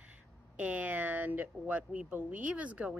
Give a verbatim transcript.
And what we believe is going